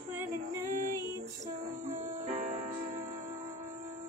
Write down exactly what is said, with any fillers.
for the night so long.